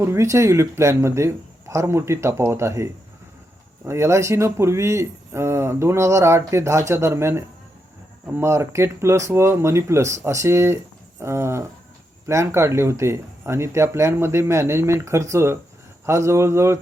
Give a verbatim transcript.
पूर्वीच्या युलिप प्लॅनमध्ये फार मोठी तफावत आहे. एल आय सीनं पूर्वी दोन हजार आठ ते दहाच्या दरम्यान मार्केट प्लस व मनी प्लस असे प्लॅन काढले होते आणि त्या प्लॅनमध्ये मॅनेजमेंट खर्च हा जवळजवळ